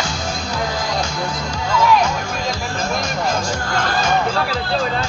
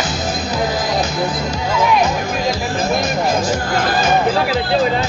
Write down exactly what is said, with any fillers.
Kita kena jauh dah.